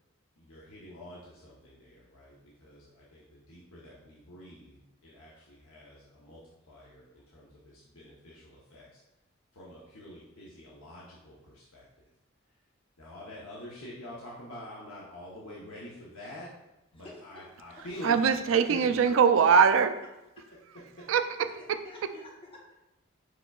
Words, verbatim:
you're hitting on to something there, right? Because I think the deeper that we breathe, it actually has a multiplier in terms of its beneficial effects from a purely physiological perspective. Now, all that other shit y'all talking about, I'm not all the way ready for that, but I, I feel I was taking a drink of water.